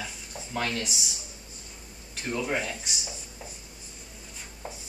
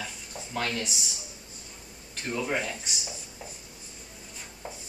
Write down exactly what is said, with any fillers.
minus two over x